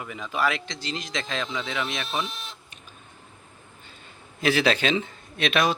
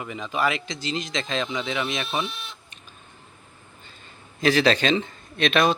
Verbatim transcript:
হবে না। তো আরেকটা জিনিস দেখাই আপনাদের আমি এখন, এই যে দেখেন এটা